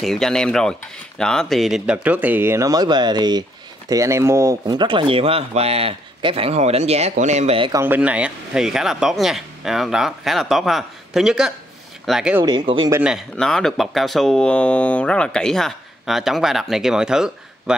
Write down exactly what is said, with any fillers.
thiệu cho anh em rồi. Đó thì đợt trước thì nó mới về thì thì anh em mua cũng rất là nhiều ha. Và cái phản hồi đánh giá của anh em về cái con pin này á, thì khá là tốt nha. À, đó khá là tốt ha. Thứ nhất á là cái ưu điểm của viên pin này, nó được bọc cao su rất là kỹ ha, à, chống va đập này kia mọi thứ. Và